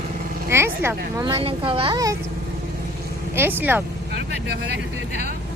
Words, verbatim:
હે શ્લોક મમ્માને ખવાવે છે એ શ્લોક